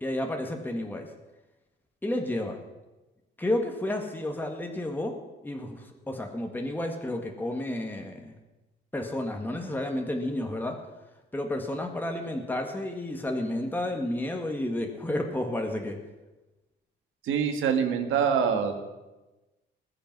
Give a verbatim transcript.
y ahí aparece Pennywise y le lleva. Creo que fue así, o sea, le llevó y, o sea, como Pennywise creo que come personas, no necesariamente niños, ¿verdad? Pero personas para alimentarse y se alimenta del miedo y de cuerpos, parece que. Sí, se alimenta